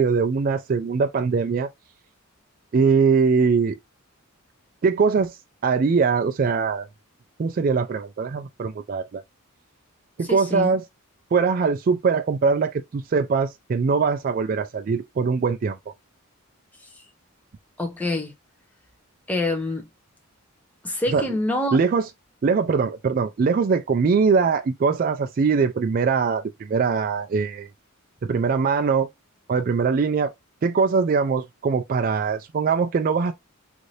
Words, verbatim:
de una segunda pandemia, eh, ¿qué cosas haría? O sea, ¿cómo sería la pregunta? Déjame formularla. ¿Qué Sí, sí. cosas fueras al súper a comprarla que tú sepas que no vas a volver a salir por un buen tiempo? Ok. Em, O Sé sea, que no. lejos, lejos, perdón, perdón, lejos de comida y cosas así de primera, de primera, eh, de primera mano o de primera línea, ¿qué cosas, digamos, como para, supongamos que no vas a